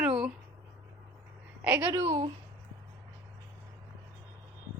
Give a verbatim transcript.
গরু এই গরু